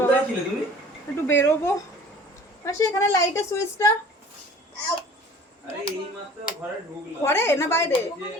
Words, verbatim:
কোথায় ছিলে তুমি? একটু বেরোবো। আসি এখানে লাইটের সুইচটা। আরে এই মাত্র ঘরে ঢুকলাম। ঘরে না বাইরে?